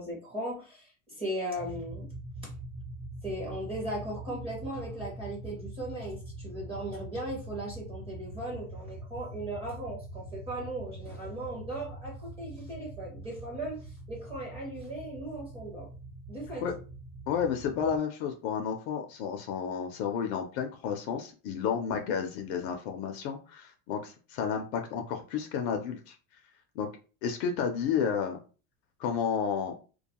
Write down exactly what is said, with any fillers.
écrans, c'est euh, en désaccord complètement avec la qualité du sommeil. Si tu veux dormir bien, il faut lâcher ton téléphone ou ton écran une heure avant, ce qu'on ne fait pas nous. Généralement, on dort à côté du téléphone. Des fois même, l'écran est allumé et nous, on s'endort. De fait. Ouais. Ouais, mais c'est pas la même chose. Pour un enfant, son, son cerveau, il est en pleine croissance, il emmagasine les informations, donc ça l'impacte encore plus qu'un adulte. Donc, est-ce que tu as dit euh, comment